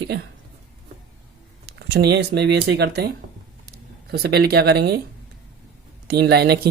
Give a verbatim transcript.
ठीक है, कुछ नहीं है, इसमें भी ऐसे ही करते हैं। सबसे पहले क्या करेंगे, तीन लाइनें खींच